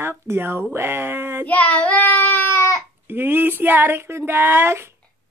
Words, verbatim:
Ja, ja, wie is jarig vandaag?